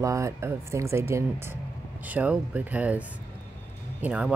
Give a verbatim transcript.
A lot of things I didn't show because, you know, I